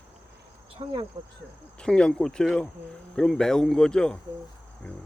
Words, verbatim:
청양고추. 청양고추요? 네. 그럼 매운 거죠? 네. 네.